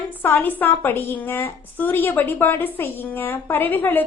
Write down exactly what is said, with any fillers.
சாலிசா படியுங்க, சூரிய வழிபாடு செய்யுங்க, பறவைகளுக்கு